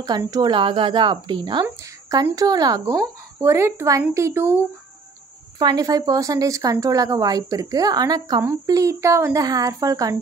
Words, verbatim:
Control ஆகாதா அப்படின்னா control ஆகும். ஒரு twenty two twenty five percentage control ஆக வாய்ப்பு இருக்குது. ஆனால் கம்ப்ளீட்டாக வந்து ஹேர் ஃபால் கண்ட்ரோல்